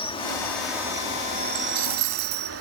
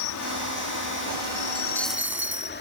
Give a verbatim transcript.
(no speech)